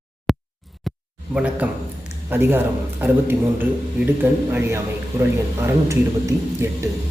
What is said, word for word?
வணக்கம். அதிகாரம் அறுபத்தி மூன்று. இடுக்கண் அழியாமை. குறள் எண் அறுநூற்றி இருபத்தி எட்டு.